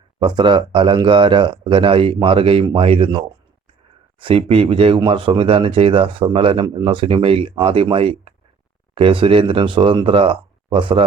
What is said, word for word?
വസ്ത്ര അലങ്കാരകനായി മാറുകയുമായിരുന്നു. C P Vijayakumar സംവിധാനം ചെയ്ത സമ്മേളനം എന്ന സിനിമയിൽ ആദ്യമായി കെ സുരേന്ദ്രൻ സ്വതന്ത്ര വസ്ത്ര